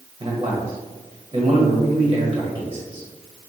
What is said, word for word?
and at last, in one of the really airtight cases,